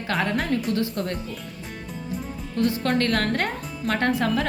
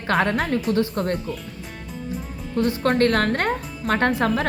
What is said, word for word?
ಖಾರನ ನೀವು ಕುದಿಸ್ಕೋಬೇಕು. ಕುದಿಸ್ಕೊಂಡಿಲ್ಲ ಅಂದರೆ ಮಟನ್ ಸಾಂಬಾರು